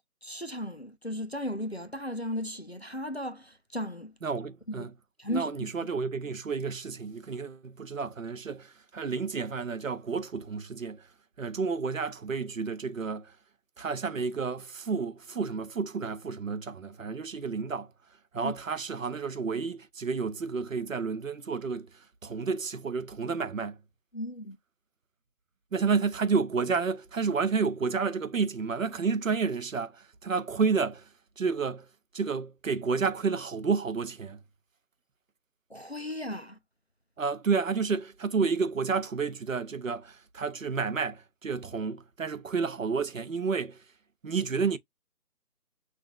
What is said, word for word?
市场就是占有率比较大的这样的企业，它的涨，那我跟嗯，那你说到这，我就可以跟你说一个事情，你可能不知道，可能是还是零几年发生的，叫国储铜事件。呃，中国国家储备局的这个，它下面一个副副什么副处长副什么长的，反正就是一个领导。然后他是好像那时候是唯一几个有资格可以在伦敦做这个铜的期货，就是铜的买卖。嗯。那相当于他他就有国家，他是完全有国家的这个背景嘛，那肯定是专业人士啊。他他亏的这个这个给国家亏了好多好多钱。亏呀、啊！呃，对啊，他就是他作为一个国家储备局的这个，他去买卖这个铜，但是亏了好多钱，因为你觉得你